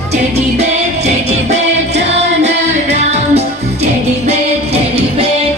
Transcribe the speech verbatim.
Teddy bear, teddy bear, turn around. Teddy bear, teddy bear.